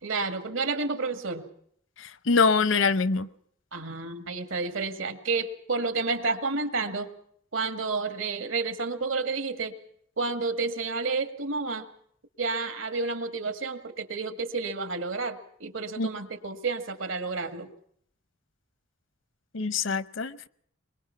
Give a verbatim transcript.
Claro, pero no era el mismo profesor. No, no era el mismo. Ah, ahí está la diferencia. Que por lo que me estás comentando, cuando, re- regresando un poco a lo que dijiste, cuando te enseñó a leer tu mamá, ya había una motivación porque te dijo que sí lo ibas a lograr y por eso tomaste confianza para lograrlo. Exacto.